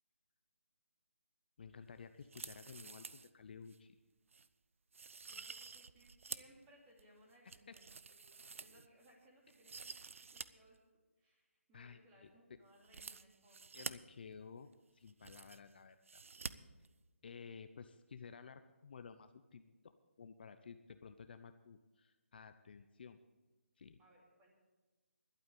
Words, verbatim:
Me encantaría que escucharas el nuevo álbum de Kali Uchis. Siempre te llevo una explicación. Es lo que, o sea, ¿qué es lo que tiene que Ay, el álbum te, Nueva Reina del Pop? que me quedo sin palabras, la verdad. Eh, pues quisiera hablar como de lo más ultimito, como para ver si de pronto llama tu atención. Sí. A ver, cuéntame.